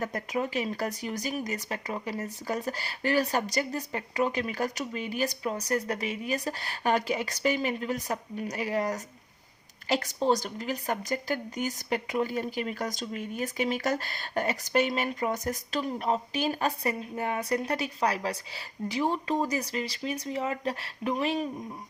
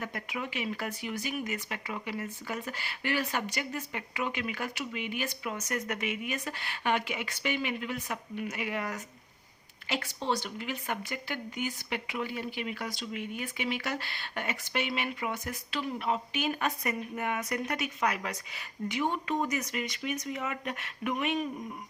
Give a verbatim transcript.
the petrochemicals. Using these petrochemicals, we will subject this petrochemicals to various process, the various uh, experiment we will sub, uh, exposed we will subjected these petroleum chemicals to various chemical uh, experiment process to obtain a syn uh, synthetic fibers. Due to this, which means we are doing